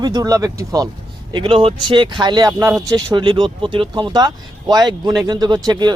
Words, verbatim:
খুবই দুর্লভ একটি ফল। এগুলো হচ্ছে খাইলে আপনার হচ্ছে শরীরের রোগ প্রতিরোধ ক্ষমতা কয়েক গুণে কিন্তু হচ্ছে